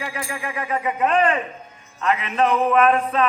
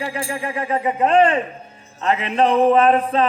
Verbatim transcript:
अगं नऊ वारसा